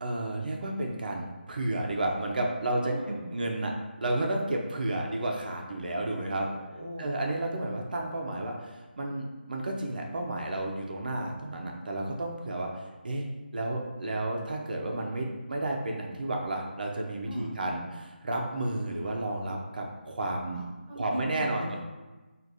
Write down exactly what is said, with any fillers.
เอ่อ เรียกว่าเป็นการเผื่อดีกว่า เหมือนกับเราจะเก็บเงินน่ะ เราก็ต้องเก็บเผื่อดีกว่าขาดอยู่แล้ว ถูกไหมครับ เออ อันนี้เราก็เหมือนว่าตั้งเป้าหมายว่า มัน มันก็จริงแหละ เป้าหมายเราอยู่ตรงหน้าตรงนั้นน่ะ แต่เราก็ต้องเผื่อว่า เอ๊ะ แล้ว แล้วถ้าเกิดว่ามันไม่ ไม่ได้เป็นอย่างที่หวังล่ะ เราจะมีวิธีการรับมือ หรือว่ารองรับกับความ ความไม่แน่นอน